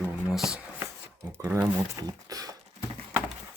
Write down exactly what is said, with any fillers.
У нас окремо тут